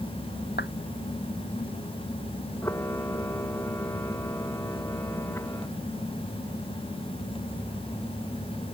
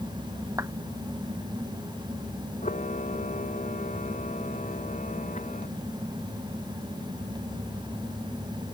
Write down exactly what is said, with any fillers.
(no speech)